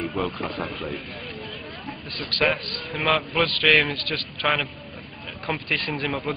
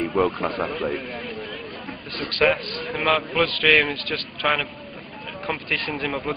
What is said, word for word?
world-class athlete? The success in my bloodstream. It's just trying to competitions in my blood.